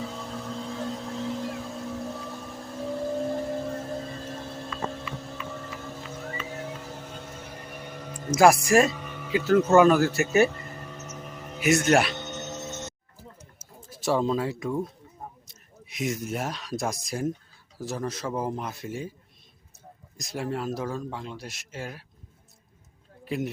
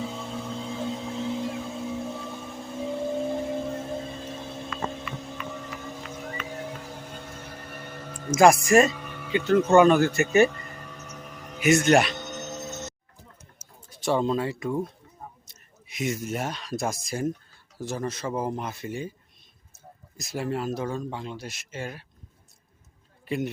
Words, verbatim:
যাচ্ছে কীর্তনখোলা নদী থেকে হিজলা। চরমনাই টু হিজলা যাচ্ছেন জনসভা ও মাহফিলে ইসলামী আন্দোলন বাংলাদেশ এর কেন্দ্রীয়